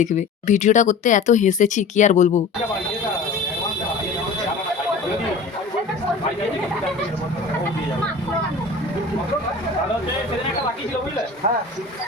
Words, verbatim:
দেখবে। ভিডিওটা করতে এত হেসেছি কি আর বলবো।